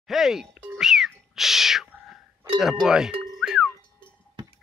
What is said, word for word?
Hey! That boy.